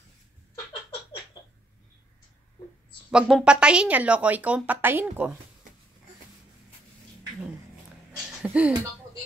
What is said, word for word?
Wag mong patayin yan, loko. Ikaw ang patayin ko.